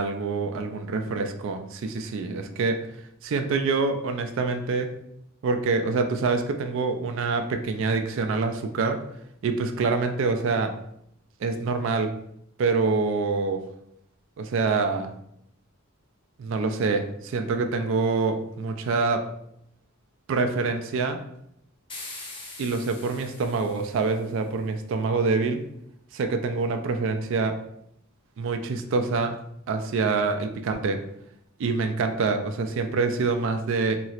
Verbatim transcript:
algo, algún refresco. Sí, sí, sí. Es que siento yo, honestamente, porque, o sea, tú sabes que tengo una pequeña adicción al azúcar y pues claramente, o sea, es normal, pero, o sea, no lo sé. Siento que tengo mucha preferencia y lo sé por mi estómago, ¿sabes? O sea, por mi estómago débil, sé que tengo una preferencia muy chistosa hacia el picante y me encanta, o sea, siempre he sido más de